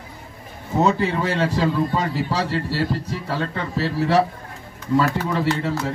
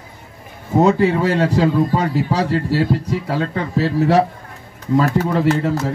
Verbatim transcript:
కోటి ఇరవై లక్షల రూపాయలు డిపాజిట్ చేపించి కలెక్టర్ పేరు మీద మట్టి కూడా తీయడం జరిగింది.